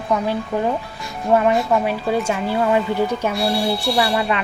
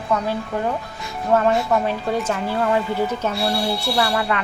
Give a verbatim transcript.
comment করো এবং আমাকে কমেন্ট করে জানিও আমার ভিডিওটি কেমন হয়েছে বা আমার